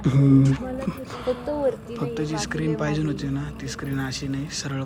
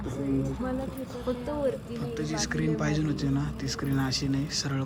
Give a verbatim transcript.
फक्त जी स्क्रीन पाहिजे होती ना ती स्क्रीन अशी नाही सरळ